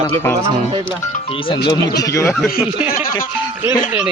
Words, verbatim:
आपले